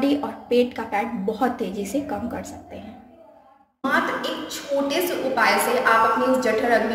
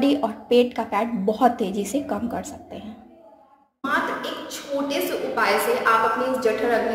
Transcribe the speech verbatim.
और पेट का फैट बहुत तेज़ी से कम कर सकते हैं। मात्र एक छोटे से उपाय से आप अपनी इस जठर अग्नि